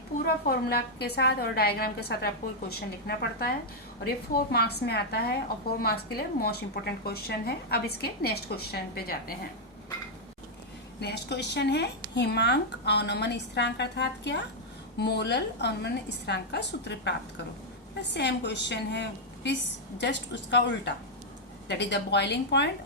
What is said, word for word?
पूरा फॉर्मूला के साथ और डायग्राम के साथ आपको क्वेश्चन लिखना पड़ता है और ये फोर मार्क्स में आता है और फोर मार्क्स के लिए मोस्ट इंपोर्टेंट क्वेश्चन है। अब इसके नेक्स्ट क्वेश्चन पे जाते हैं। नेक्स्ट क्वेश्चन है हिमांक अवनमन स्थिरांक अर्थात क्या? मोलल अवनमन स्थिरांक का सूत्र प्राप्त करो। सेम क्वेश्चन है, प्लीज जस्ट उसका उल्टा, that is the boiling point